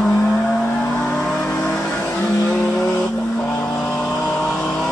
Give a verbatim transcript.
(no speech)